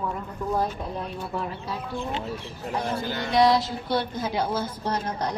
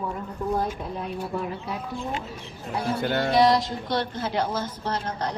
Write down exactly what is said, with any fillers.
warahmatullahi taala wabarakatuh. Alhamdulillah, syukur kepada Allah Subhanahu wa taala.